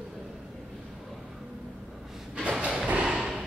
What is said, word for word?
(no speech)